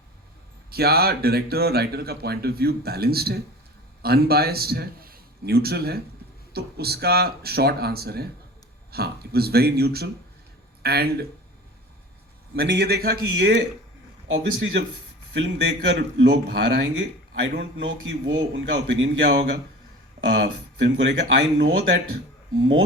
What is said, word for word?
क्या डायरेक्टर और राइटर का पॉइंट ऑफ व्यू बैलेंस्ड है, अनबायस्ड है, न्यूट्रल है? तो उसका शॉर्ट आंसर है हाँ, it was very neutral. And मैंने ये देखा कि ये ऑब्वियसली जब फिल्म देखकर लोग बाहर आएंगे, आई डोंट नो कि वो उनका ओपिनियन क्या होगा फिल्म को लेकर। I know that most